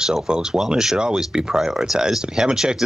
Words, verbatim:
So, folks, wellness should always be prioritized. If you haven't checked